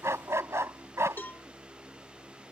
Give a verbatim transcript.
(no speech)